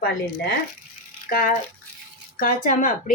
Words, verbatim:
பால் இல்லை, கா காய்ச்சாமல் அப்படியே